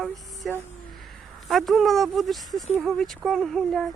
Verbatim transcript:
А думала, будеш зі сніговичком гуляти.